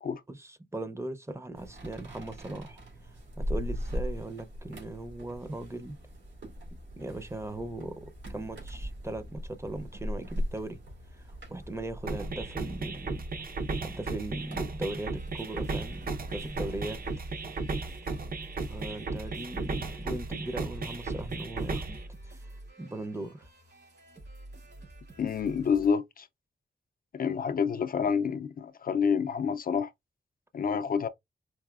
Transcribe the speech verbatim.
قول. بص، البالون دور الصراحة أنا حاسس إن يعني محمد صلاح. هتقولي ازاي؟ هقولك إن هو راجل يا باشا. هو كام ماتش، تلات ماتشات ولا ماتشين وهيجيب الدوري، واحتمال ياخد هداف ال- هداف الدوريات الكبرى، فاهم؟ هداف الدوريات. فانت دي بوينت كبيرة أوي لمحمد صلاح إن هو ياخد البالون دور. مم، بالظبط. يعني من الحاجات اللي فعلا هتخلي محمد صلاح إن هو ياخدها